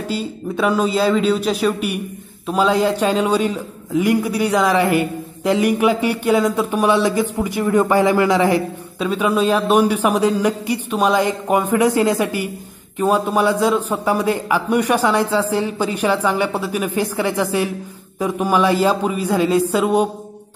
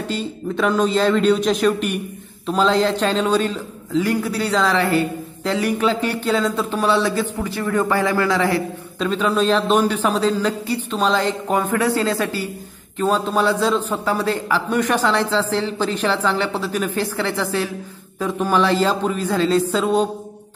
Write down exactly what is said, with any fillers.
मित्रांनो या व्हिडिओच्या शेवटी तुम्हाला या चॅनलवरील लिंक दिली जाणार आहे। त्या लिंकला क्लिक केल्यानंतर तुम्हाला लगेच पुढचे व्हिडिओ पाहायला मिळणार आहेत। तर मित्रांनो या दोन दिवसांमध्ये नक्कीच तुम्हाला एक कॉन्फिडन्स येण्यासाठी किंवा तुम्हाला जर स्वतःमध्ये आत्मविश्वास आणायचा असेल, परीक्षेला चांगल्या पद्धतीने फेस करायचा असेल, तर तुम्हाला यापूर्वी झालेले सर्व